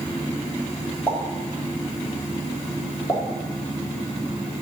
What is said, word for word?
(no speech)